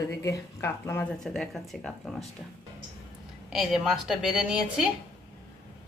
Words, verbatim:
এদিকে কাতলা মাছ আছে, দেখাচ্ছি কাতলা মাছটা। এই যে মাছটা বেড়ে নিয়েছি,